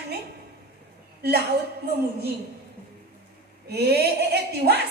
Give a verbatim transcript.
laut memunyi. Eh, eh, eh, tiwas.